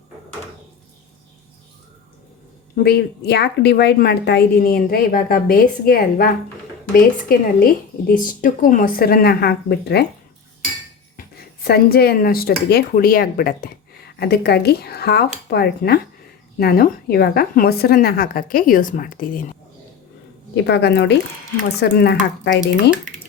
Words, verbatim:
ಯಾಕೆ ಡಿವೈಡ್ ಮಾಡ್ತಾ ಇದ್ದೀನಿ ಅಂದರೆ ಇವಾಗ ಬೇಸಿಗೆ ಅಲ್ವಾ, ಬೇಸಿಗೆನಲ್ಲಿ ಇದಿಷ್ಟಕ್ಕೂ ಮೊಸರನ್ನು ಹಾಕಿಬಿಟ್ರೆ ಸಂಜೆ ಅನ್ನೋಷ್ಟೊತ್ತಿಗೆ ಹುಳಿ ಆಗಿಬಿಡತ್ತೆ. ಅದಕ್ಕಾಗಿ ಹಾಫ್ ಪಾರ್ಟ್ನ ನಾನು ಇವಾಗ ಮೊಸರನ್ನು ಹಾಕೋಕ್ಕೆ ಯೂಸ್ ಮಾಡ್ತಿದ್ದೀನಿ. ಇವಾಗ ನೋಡಿ ಮೊಸರನ್ನ ಹಾಕ್ತಾಯಿದ್ದೀನಿ.